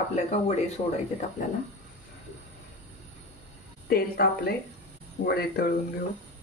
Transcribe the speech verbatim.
आपल्या का वडे सोडायचे आपल्याला. तेल तापले, वडे तळून घेऊ.